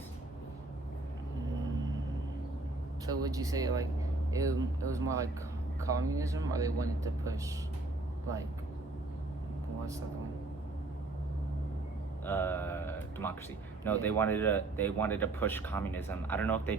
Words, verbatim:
So would you say like it, it was more like communism, or they wanted to push like what's that one? Uh, democracy. No, yeah. they wanted to they wanted to push communism. I don't know if they